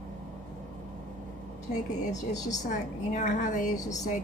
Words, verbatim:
Take it, it's, it's just like, you know how they used to say,